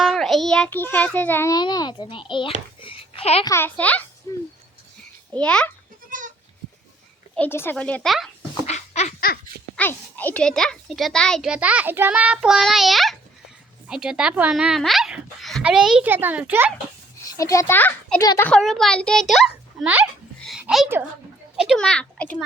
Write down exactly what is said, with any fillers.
এয়া কি খাইছে জানে নে এজনে এয়া খেৰ খাইছে এয়া এইটো ছাগলী এটা আই এইটো এটা এইটো এটা এইটো এটা এইটো আমাৰ পুৰণা এয়া এইটো এটা পুৰণা আমাৰ আৰু এইটো এটা নতুন এইটো এটা এইটো এটা সৰু পোৱালিটো এইটো আমাৰ এইটো এইটো মাক এইটো